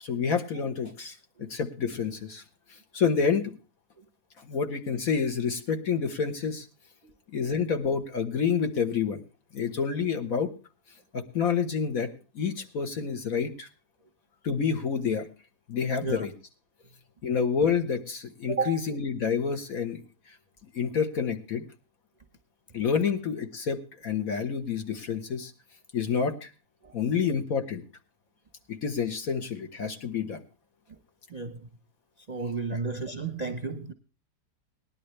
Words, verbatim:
So we have to learn to ex- accept differences. So in the end, what we can say is respecting differences isn't about agreeing with everyone. It's only about acknowledging that each person is right to be who they are. They have the Yeah. rights. In a world that's increasingly diverse and interconnected, learning to accept and value these differences is not only important, it is essential. It has to be done. Yeah. So we'll end the session. Thank you.